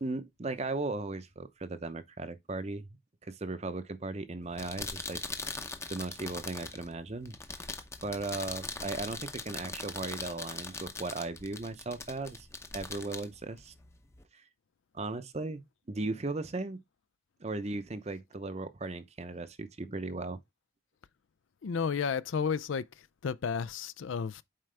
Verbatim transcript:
N- Like I will always vote for the Democratic Party because the Republican Party, in my eyes, is like the most evil thing I could imagine. But uh, I, I don't think like an actual party that aligns with what I view myself as ever will exist. Honestly, do you feel the same, or do you think like the Liberal Party in Canada suits you pretty well? No, yeah, it's always like the best of